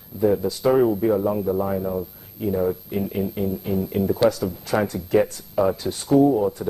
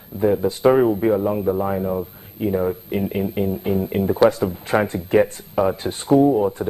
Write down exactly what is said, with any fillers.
The, the story will be along the line of, you know, in, in, in, in the quest of trying to get uh, to school or to the